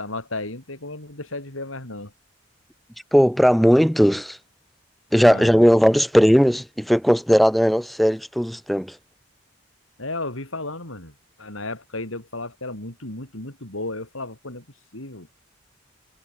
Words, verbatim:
Anota aí, não tem como eu não deixar de ver mais não. Tipo, pra muitos, já, já ganhou vários prêmios e foi considerada a melhor série de todos os tempos. É, eu ouvi falando, mano. Na época aí, eu falava que era muito, muito, muito boa. Aí eu falava, pô, não é possível.